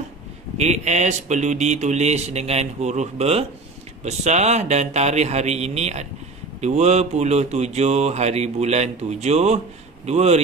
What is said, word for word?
A S perlu ditulis dengan huruf besar dan tarikh hari ini dua puluh tujuh hari bulan tujuh dua ribu